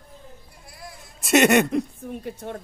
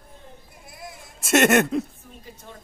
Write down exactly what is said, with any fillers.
चिन सुन के छोड़